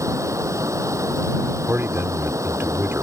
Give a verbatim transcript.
Already been went into winter.